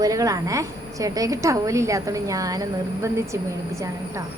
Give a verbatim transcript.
ടവലുകളാണ്. ചേട്ടയ്ക്ക് ടവലില്ലാത്തതുകൊണ്ട് ഞാൻ നിർബന്ധിച്ച് മേടിപ്പിച്ചാണ് കേട്ടോ.